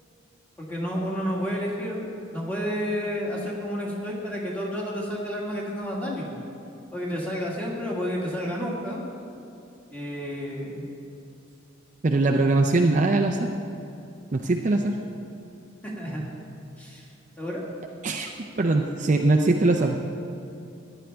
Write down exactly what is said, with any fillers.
Porque no, uno no puede elegir, no puede hacer como un exploit para que todo el rato te salga el arma que tenga más daño. Puede que te salga siempre o puede que te salga nunca. Eh... Pero en la programación nada es al azar. No existe el azar. ¿Seguro? Perdón, sí, no existe el azar.